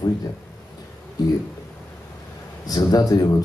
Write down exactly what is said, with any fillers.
вийде і згадати його